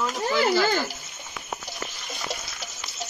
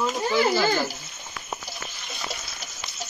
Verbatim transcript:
पहिली घाट लाग्यो